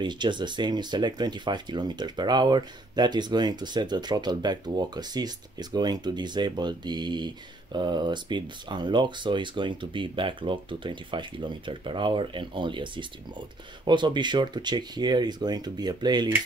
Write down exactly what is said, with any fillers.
It's just the same. You select twenty-five kilometers per hour. That is going to set the throttle back to walk assist. It's going to disable the uh, speed unlock, so it's going to be back locked to twenty-five kilometers per hour and only assisted mode. Also be sure to check here, is going to be a playlist